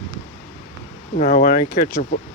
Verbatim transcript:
Now when I catch a